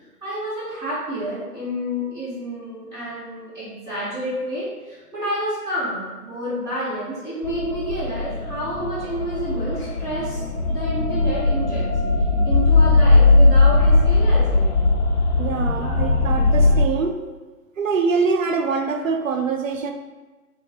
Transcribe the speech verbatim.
I wasn't happier in is n- an exaggerate way, but I was calmer, more balanced. It made me realize how much invisible stress the internet injects into our life without us realizing. Yeah, I thought the same. And I really had a wonderful conversation